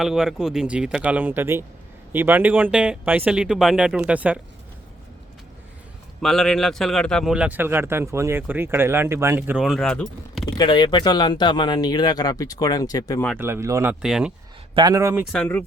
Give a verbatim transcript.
నాలుగు వరకు దీని జీవితకాలం ఉంటుంది. ఈ బండి కొంటే పైసలు ఇటు బండి అటు ఉంటుంది సార్. మళ్ళీ రెండు లక్షలు కడతా మూడు లక్షలు కడతా అని ఫోన్ చేయకూరి. ఇక్కడ ఎలాంటి బండికి లోన్ రాదు. ఇక్కడ ఏ పెట్రోల్ అంతా మనల్ని ఈడ దాకా రప్పించుకోవడానికి చెప్పే మాటలు అవి లోన్ వస్తాయని. Panoramic sun roof